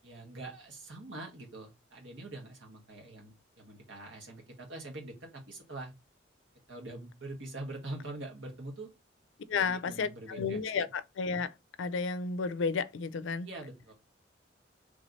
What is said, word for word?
Ya nggak sama gitu, keadaannya udah nggak sama kayak yang zaman kita SMP, kita tuh SMP deket tapi setelah kita udah berpisah bertahun-tahun nggak bertemu tuh, Iya, jadi pasti bener ada berbeda. nyambungnya ya, Kak, kayak ada yang berbeda gitu kan. Iya betul.